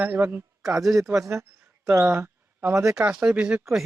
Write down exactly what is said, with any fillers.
এবং কাজে যেতে পারছি না। তা আমাদের কাজটা বিশেষ করে